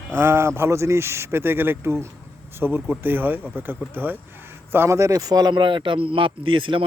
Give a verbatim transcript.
ভালো জিনিস পেতে গেলে একটু সবুর করতেই হয়, অপেক্ষা করতে হয়। তো আমাদের এই ফল আমরা একটা মাপ দিয়েছিলাম,